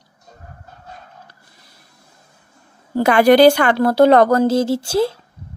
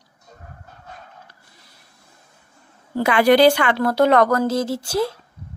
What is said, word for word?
গাজরে স্বাদ মতো লবণ দিয়ে দিচ্ছি।